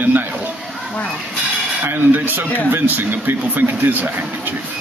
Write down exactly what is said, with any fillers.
a nail. Wow. And it's so yeah. convincing that people think it is a handkerchief.